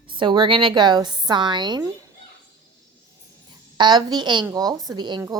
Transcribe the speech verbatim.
So we're going to go sine of the angle. So the angle